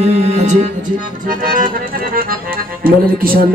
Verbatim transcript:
अजय अजय मौलाना किसान